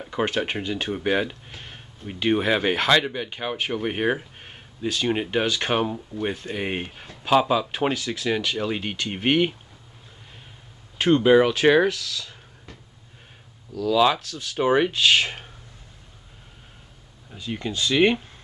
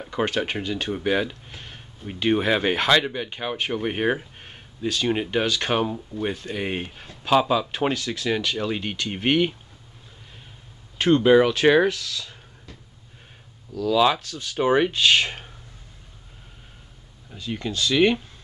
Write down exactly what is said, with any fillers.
Of course, that turns into a bed. We do have a hide-a-bed couch over here. This unit does come with a pop-up twenty-six inch L E D T V, two barrel chairs, lots of storage, as you can see.